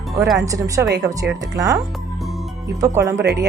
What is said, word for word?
ஒரு அஞ்சு நிமிஷம் வேக வச்சு எடுத்துக்கலாம். இப்போ குழம்பு ரெடி